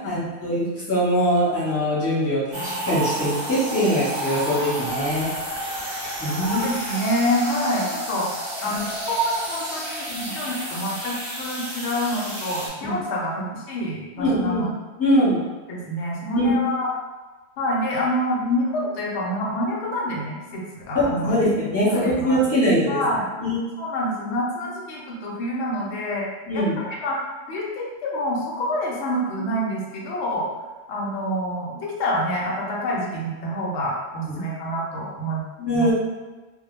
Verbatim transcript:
あと服装もあの準備をしっかりしていってっていうのが必要そうですね。そうですね。はい。ちょっとあの気候がその先日曜日と全く違うのと気温差が激しい場所なのですね。その辺は、はい。で、あの日本といえばま真逆なんでね、季節が。そうですよね。それを気をつけないとです。はい。そうなんですよ。夏の時期行くと冬なので、やっぱりまあ冬って言ってもそこまで寒くないんですけど、あのできたらね、暖かい時期に行った方がおすすめかなと思います。